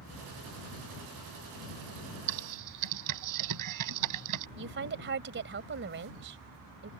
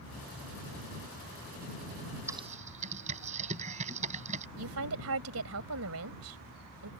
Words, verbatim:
You find it hard to get help on the ranch?